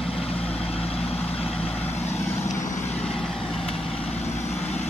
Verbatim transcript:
(no speech)